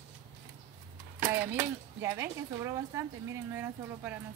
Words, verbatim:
Vaya, miren, ya ven que sobró bastante. Miren, no era solo para nosotros.